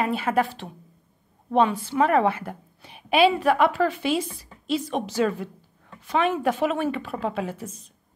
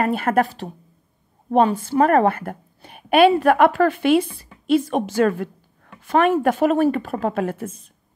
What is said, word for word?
يعني حذفته once مرة واحدة. and the upper face is observed. Find the following probabilities.